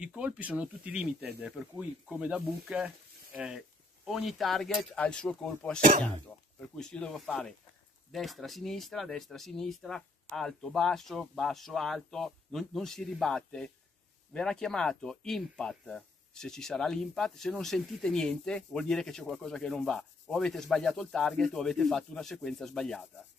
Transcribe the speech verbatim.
I colpi sono tutti limited, per cui come da book eh, ogni target ha il suo colpo assegnato, per cui se io devo fare destra-sinistra, destra-sinistra, alto-basso, basso-alto, non, non si ribatte, verrà chiamato impact se ci sarà l'impact. Se non sentite niente vuol dire che c'è qualcosa che non va, o avete sbagliato il target o avete fatto una sequenza sbagliata.